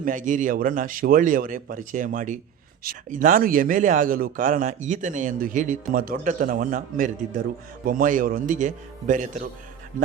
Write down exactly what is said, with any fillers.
ಮ್ಯಾಗೇರಿ ಅವರನ್ನು ಶಿವಳ್ಳಿಯವರೇ ಪರಿಚಯ ಮಾಡಿ ನಾನು ಎಮ್ ಎಲ್ ಎ ಆಗಲು ಕಾರಣ ಈತನೇ ಎಂದು ಹೇಳಿ ತಮ್ಮ ದೊಡ್ಡತನವನ್ನು ಮೆರೆದಿದ್ದರು. ಬೊಮ್ಮಾಯಿಯವರೊಂದಿಗೆ ಬೆರೆತರು.